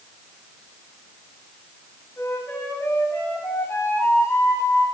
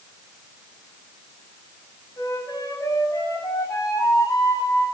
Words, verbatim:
(no speech)